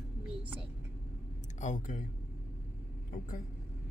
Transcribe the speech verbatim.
music. Okay. Okay.